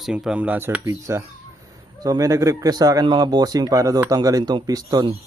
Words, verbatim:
From Lancer Pizza. So may nag-request sa akin mga bossing para daw tanggalin tong piston